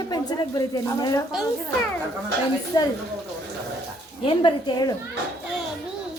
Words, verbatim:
Pencil ಬರೀತೀಯ ನೀನು? Pencil ಏನು ಬರೀತೀಯ ಹೇಳು?